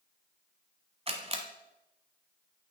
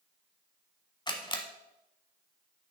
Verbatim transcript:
(no speech)